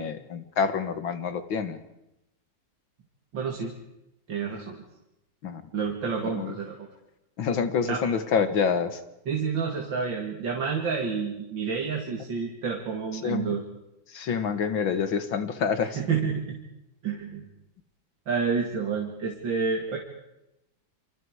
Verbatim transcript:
eh, un carro normal no lo tiene. Bueno, sí, tienes razón. Ajá. Lo, te lo compro, te lo compro. Son cosas tan descabelladas. Sí, sí, no, se está bien. Ya Manga y Mireia, sí, sí, te lo pongo un sí, punto. Sí, Manga y Mireia sí están raras. Ah, listo, bueno. Este,